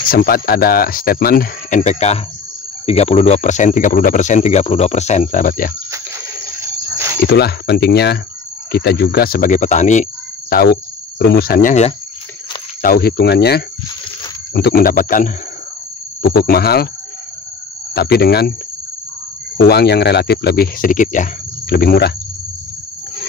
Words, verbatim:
sempat ada statement N P K tiga puluh dua persen, tiga puluh dua persen, tiga puluh dua persen, sahabat ya. Itulah pentingnya kita juga sebagai petani tahu rumusannya ya, tahu hitungannya untuk mendapatkan pupuk mahal tapi dengan uang yang relatif lebih sedikit ya, lebih murah.